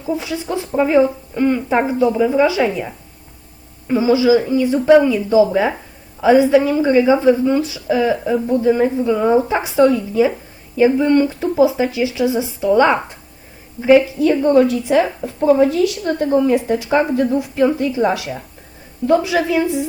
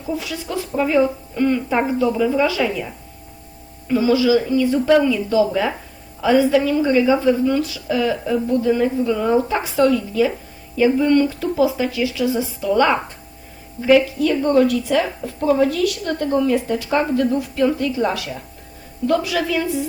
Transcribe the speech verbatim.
wszystko sprawia mm, tak dobre wrażenie. No może nie zupełnie dobre, ale zdaniem Grega wewnątrz e, e, budynek wyglądał tak solidnie, jakby mógł tu postać jeszcze ze sto lat. Greg i jego rodzice wprowadzili się do tego miasteczka, gdy był w piątej klasie. Dobrze więc